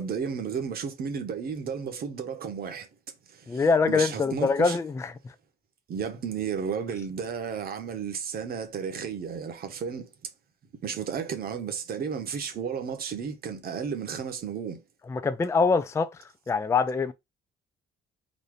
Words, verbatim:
مبدئيا من غير ما اشوف مين الباقيين، ده المفروض ده رقم واحد. ليه يا راجل مش انت للدرجه هتناقش. دي؟ يا ابني الراجل ده عمل سنة تاريخية يعني حرفيا. مش متأكد من العدد بس تقريبا مفيش ولا ماتش ليه كان أقل من خمس نجوم. هم كاتبين اول سطر يعني بعد ايه